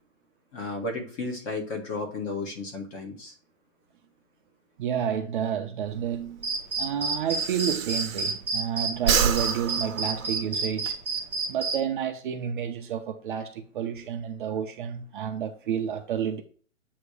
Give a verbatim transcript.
uh, but it feels like a drop in the ocean sometimes. Yeah, it does, doesn't it? Uh, I feel the same way. Uh, I try to reduce my plastic usage, but then I see images of a plastic pollution in the ocean and I feel utterly.